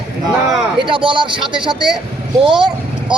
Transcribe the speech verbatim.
এটা বলার সাথে সাথে ও